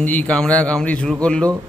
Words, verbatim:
जी कामड़ा कामड़ी शुरू कर लो।